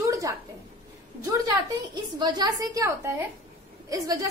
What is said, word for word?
जुड़ जाते हैं जुड़ जाते हैं इस वजह से क्या होता है, इस वजह